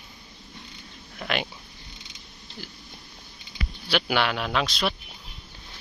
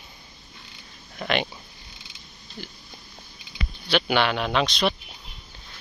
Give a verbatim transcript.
Đấy. Rất là, là năng suất.